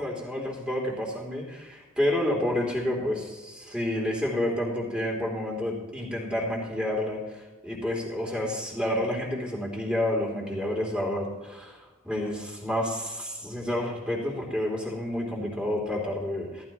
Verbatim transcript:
reaccionó el resultado que pasó en mí, pero la pobre chica, pues sí, le hice perder tanto tiempo al momento de intentar maquillarla. Y pues, o sea, s- la verdad, la gente que se maquilla, los maquilladores, la verdad, mis más sinceros respetos, porque debe ser muy complicado tratar de